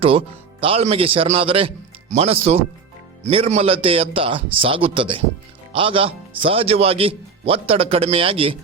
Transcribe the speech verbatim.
ತಾಳ್ಮೆಗೆ ಶರಣಾದರೆ ಮನಸ್ಸು ನಿರ್ಮಲತೆಯತ್ತ ಸಾಗುತ್ತದೆ. ಆಗ ಸಹಜವಾಗಿ ಒತ್ತಡ ಕಡಿಮೆಯಾಗಿ